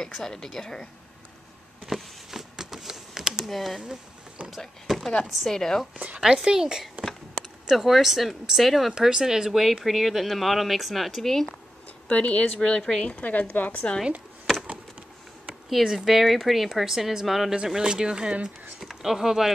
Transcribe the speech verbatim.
Excited to get her. And then, I'm sorry, I got Sato. I think the horse, Sato in person is way prettier than the model makes him out to be. But he is really pretty. I got the box signed. He is very pretty in person. His model doesn't really do him a whole lot of